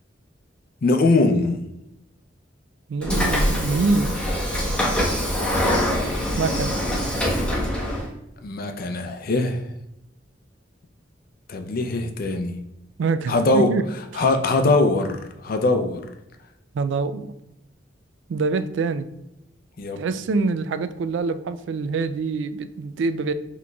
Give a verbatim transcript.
نؤوم. نؤوم. مكنة. ه. طب ليه ه تاني؟ هدور هدور هدور هدور ده ب تاني. يب. تحس ان الحاجات كلها اللي بحرف اله دي بتبقى ب.